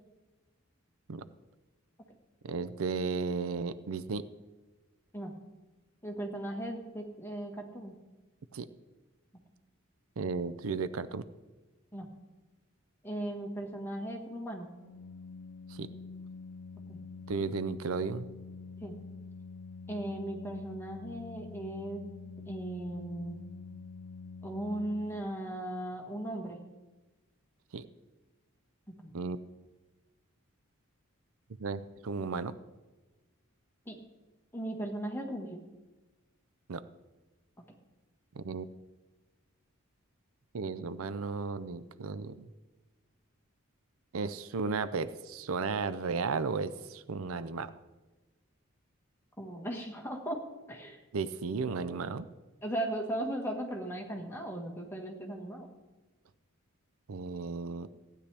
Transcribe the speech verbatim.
No. Okay. Es de Disney. No. ¿El personaje es de eh, cartoon? Sí. Eh, tuyo de cartoon. No. ¿El personaje es un humano? Sí. Okay. Tuyo de Nickelodeon. Sí. Eh, mi personaje es eh, una, un hombre. Sí. Okay. ¿Es un humano? Sí. ¿Mi personaje es rubio? No. Ok. Eh, es humano, Nickelodeon. ¿Es una persona real o es un animal? Como un animado. De sí, un animado. O sea, ¿no estamos pensando en personajes animados? ¿Necesariamente es animado? Eh,